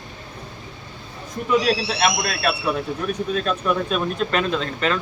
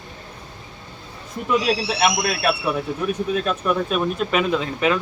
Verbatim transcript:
সুতো দিয়ে কিন্তু এমব্রয়ডারি কাজ করা হয়েছে, জরি সুতো দিয়ে কাজ করা হয়েছে এবং নিচে প্যানেলটা দেখেন, প্যানেল